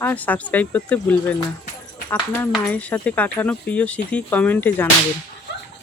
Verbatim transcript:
আর subscribe করতে ভুলবেন না। আপনার মায়ের সাথে কাটানো প্রিয় স্মৃতি কমেন্টে জানাবেন।